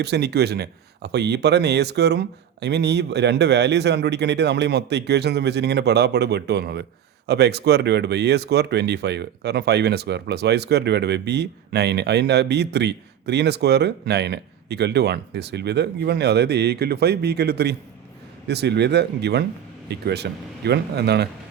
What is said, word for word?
Gibson ഇക്വേഷന്. അപ്പോൾ ഈ പറയുന്ന എ സ്ക്വയറും ഐ മീൻ ഈ രണ്ട് വാല്യൂസ് കണ്ടുപിടിക്കേണ്ടിയിട്ട് നമ്മൾ ഈ മൊത്തം ഇക്വേഷൻസും വെച്ചിട്ട് ഇങ്ങനെ പെടാപ്പെട് പെട്ടു വന്നത്. അപ്പോൾ X square divide by A square twenty five, കാരണം ഫൈവിന് square plus Y square divide by B nine, അതിൻ്റെ B three, ത്രീന് square nine equal to one. This will be the given, അതായത് A equal to five, B equal to three. This will be the given equation. Given എന്താണ്